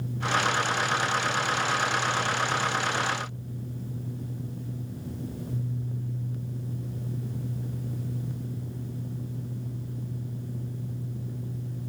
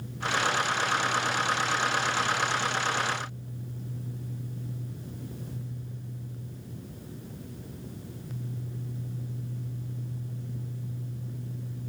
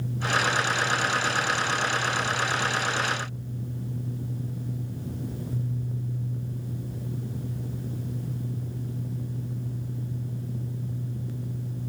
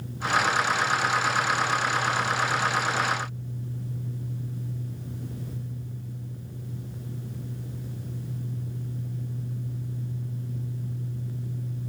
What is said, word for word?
(no speech)